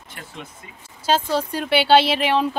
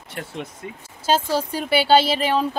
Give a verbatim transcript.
छह सौ अस्सी छह सौ अस्सी रुपये का ये रेयॉन